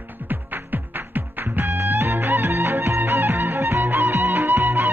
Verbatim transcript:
(no speech)